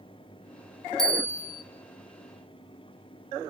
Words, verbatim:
Uh.